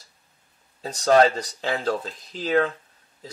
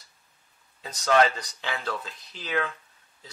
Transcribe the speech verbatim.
inside this end over here is